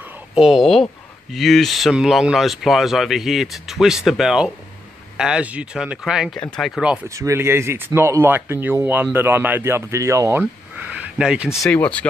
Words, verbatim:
or use some long nose pliers over here to twist the belt as you turn the crank and take it off. It's really easy. It's not like the new one that I made the other video on. Now you can see what's going on.